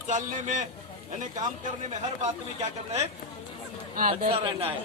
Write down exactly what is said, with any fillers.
चलने में यानी काम करने में हर बात में क्या करना है, अच्छा रहना है।